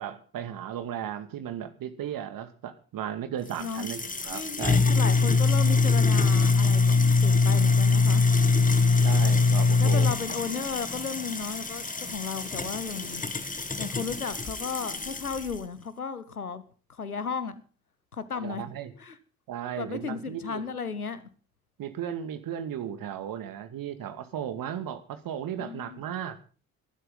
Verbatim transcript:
แบบไปหาโรงแรมที่มันแบบเตี้ยๆแล้วสประมาณไม่เกินสามเนาะชั้นนั่นเองครับใช่คือหลายคนก็เริ่มพิจารณาอะไรแบบเปลี่ยนไปเหมือนกันนะคะใช่ครับโอ้โหถ้าเป็นเราเป็นโอเนอร์ก็เรื่องหนึงเนาะแล้วก็เจ้าของเราแต่ว่าอย่างอย่างคนรู้จักเขาก็ให้เช่าอยู่นะเขาก็ขอขอย้ายห้องอ่ะขอต่ำหน่อยได้ใช่แบบหรืไม่ถึงสิบอบางที่ชั้นอะไรอย่างเงี้ยมีเพื่อนมีเพื่อนอยู่แถวเนี่ยนะที่แถวอโศกมั้งบอกอโศกนี่แบบหนักมาก